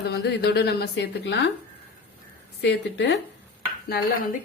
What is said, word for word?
அது வந்து இதோட நம்ம சேர்த்துக்கலாம். சேர்த்துட்டு நல்லா வந்து